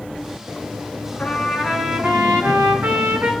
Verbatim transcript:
(no speech)